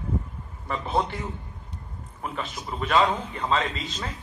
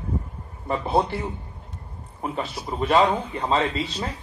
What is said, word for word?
मैं बहुत ही उनका शुक्रगुजार हूं कि हमारे बीच में